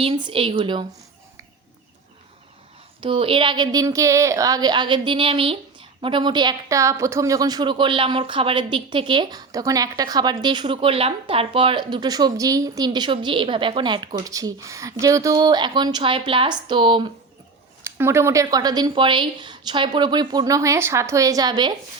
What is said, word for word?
Beans এইগুলো। তো এর আগের দিনকে আগে আগের দিনে আমি মোটামুটি একটা প্রথম যখন শুরু করলাম ওর খাবারের দিক থেকে, তখন একটা খাবার দিয়ে শুরু করলাম, তারপর দুটো সবজি তিনটে সবজি এইভাবে এখন অ্যাড করছি। যেহেতু এখন ছয় প্লাস, তো মোটামুটি আর কটা দিন পরেই ছয় পুরোপুরি পূর্ণ হয়ে সাত হয়ে যাবে।